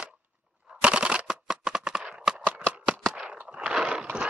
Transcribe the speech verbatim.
(no speech)